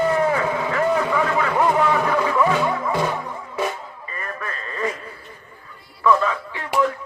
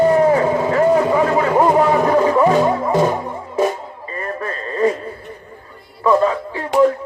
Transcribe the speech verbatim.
তোরা কি বল